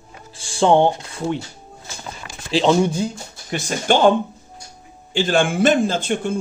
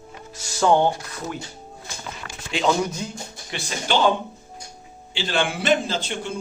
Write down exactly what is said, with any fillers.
sans fruit. Et on nous dit que cet homme est de la même nature que nous.